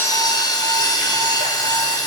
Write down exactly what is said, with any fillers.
(no speech)